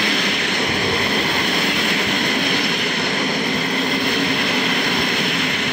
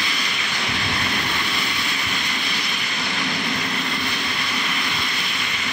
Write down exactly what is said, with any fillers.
(no speech)